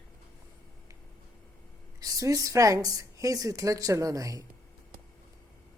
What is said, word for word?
Swiss francs हेच इथलं चलन आहे.